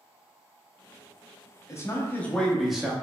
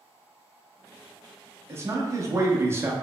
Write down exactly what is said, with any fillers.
It's not his way to be separated.